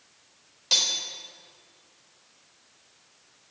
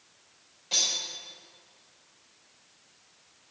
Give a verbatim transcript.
(no speech)